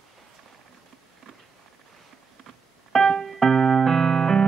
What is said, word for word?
(no speech)